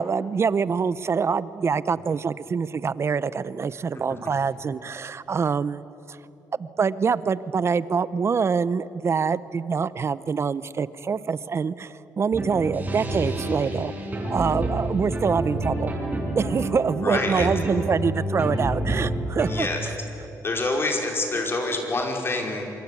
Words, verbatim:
Uh, yeah, we have a whole set of, I, yeah, I got those like as soon as we got married. I got a nice set of all clads, and um, but yeah, but but I bought one that did not have the nonstick surface, and let me tell you, decades later, uh, we're still having trouble. With my Right. husband's ready to throw it out. Yes. There's always it's there's always one thing